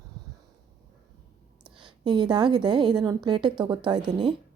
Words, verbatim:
ಈಗ ಇದಾಗಿದೆ, ಇದನ್ನೊಂದು ಪ್ಲೇಟಿಗೆ ತೊಗೋತಾ ಇದ್ದೀನಿ.